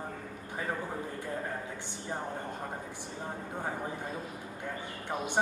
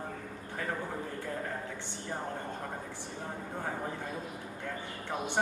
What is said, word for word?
睇到佢哋嘅誒歷史啊，我哋學校嘅歷史啦，亦都係可以睇到唔同嘅舊生。